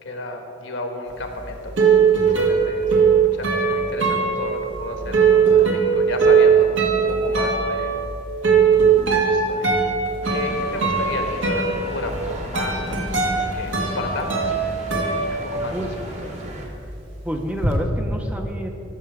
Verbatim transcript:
que era, iba a un campamento. Realmente, mucha, muy interesante todo lo que pudo hacer en México, ya sabiendo un poco más de, de su historia. ¿Qué, qué te gustaría que fuera un poco más que para tanto? Pues mira, la verdad es que no sabía